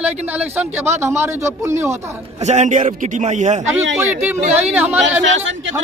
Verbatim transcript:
लेकिन इलेक्शन के बाद हमारे जो पुल नहीं होता है। अच्छा, एनडीआरएफ की टीम आई है? अभी कोई टीम नहीं आई। हमारे